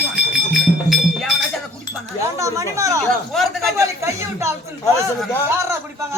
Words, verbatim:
மணிமாறா கையை விட்டு யாரா குடிப்பாங்க?